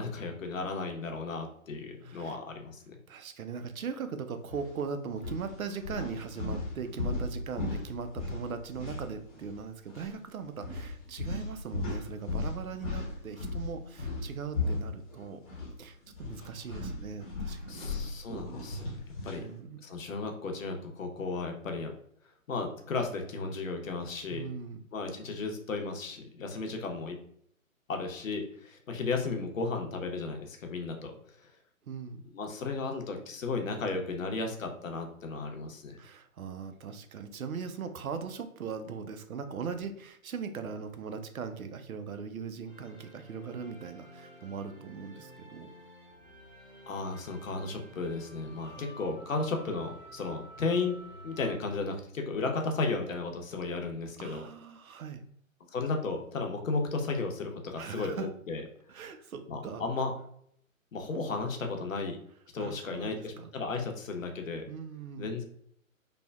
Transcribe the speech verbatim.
仲良くならないんだろうなっていうのはありますね。確かになんか中学とか高校だともう決まった時間に始まって決まった時間で決まった友達の中でっていうのなんですけど、大学とはまた違いますもんね。それがバラバラになって人も違うってなるとちょっと難しいですね。確かにそうなんですよ。やっぱりその小学校中学高校はやっぱりまあクラスで基本授業受けますし、うん、まあ一日中ずっといますし、休み時間もあるし、まあ、昼休みもご飯食べるじゃないですか、みんなと。うん、まあそれがあるとすごい仲良くなりやすかったなっていうのはありますね。ああ、確かに。ちなみにそのカードショップはどうですか？なんか同じ趣味からの友達関係が広がる、友人関係が広がるみたいなのもあると思うんですけど。ああ、そのカードショップですね。まあ結構カードショップのその店員みたいな感じじゃなくて、結構裏方作業みたいなことをすごいやるんですけど、はい。それだとただ黙々と作業することがすごい多くて、そっまあ、あか。んま、まあ、ほぼ話したことない人しかいないっていうか、ただ挨拶するだけうで、全ん。然